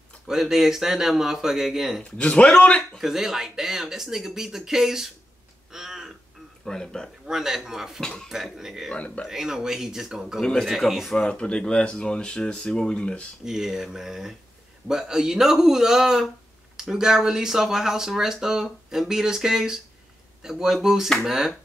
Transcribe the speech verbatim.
What if they extend that motherfucker again? Just wait on it. Cause they like, damn, this nigga beat the case. Mm. Run it back. Run that motherfucker back, nigga. Run it back. Ain't no way he just gonna go. We missed a couple easy. files. Put their glasses on and shit. See what we missed. Yeah, man. But uh, you know who uh who got released off of house arrest though and beat his case? That boy Boosie, man.